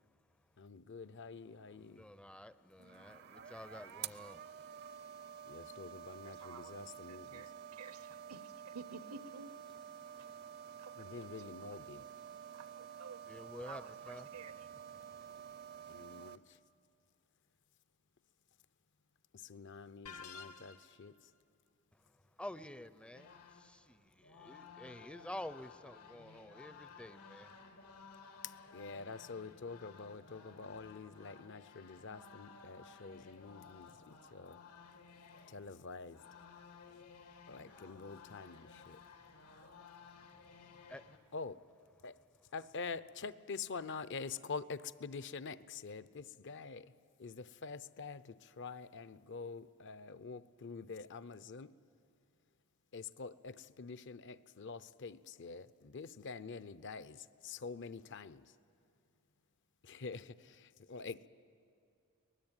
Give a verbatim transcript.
I'm good. How you? How you? Doing alright. Doing alright. What y'all got going on? Let's talk about natural disaster movies. I didn't really know, dude. Yeah, what happened, man? Not much. Tsunamis and all types of shits. Oh yeah, man. Shit. Hey, there's always something going on every day, man. Yeah, that's what we talk about. We talk about all these like natural disaster uh, shows and movies which are televised, like in real time and shit. Uh, oh, uh, uh, check this one out. Yeah, it's called Expedition X. Yeah, this guy is the first guy to try and go uh, walk through the Amazon. It's called Expedition X Lost Tapes. Yeah, this guy nearly dies so many times. Yeah, like